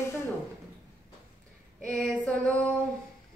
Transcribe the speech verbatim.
Esto no. Eh, solo